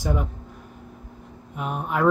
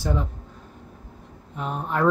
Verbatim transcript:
Shut up. Uh, I